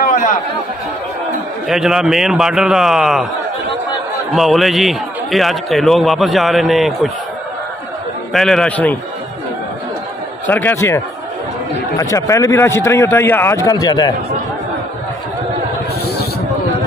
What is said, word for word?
ये जनाब main border का माहौल है जी। ये आज कई लोग वापस जा रहे हैं, कुछ पहले रश नहीं। सर कैसे हैं? अच्छा, पहले भी रश इतना ही होता है या आजकल ज़्यादा है?